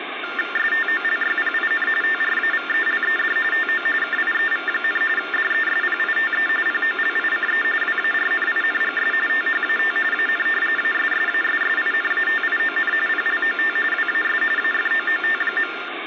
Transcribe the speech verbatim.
(no speech)